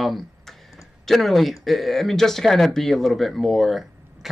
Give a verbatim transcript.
Um, generally, I mean, just to kind of be a little bit more